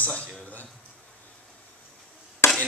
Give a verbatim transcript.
mensaje, ¿verdad? En